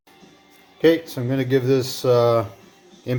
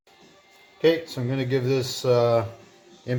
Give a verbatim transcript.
Okay, so I'm going to give this uh,